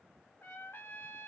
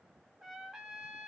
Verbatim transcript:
(no speech)